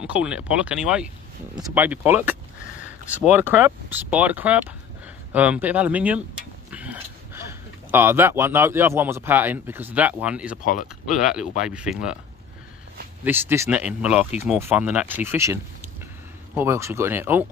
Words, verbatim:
I'm calling it a pollock anyway. It's a baby pollock. Spider crab, spider crab. Um, bit of aluminium. Ah, oh, that one, no, the other one was a pattern because that one is a pollock. Look at that little baby thing, look. This, this netting malarkey is more fun than actually fishing. What else we got in here? Oh.